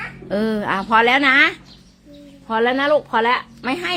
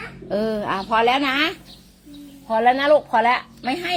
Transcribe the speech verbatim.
เอออ่ะพอแล้วนะพอแล้วนะลูกพอแล้วไม่ให้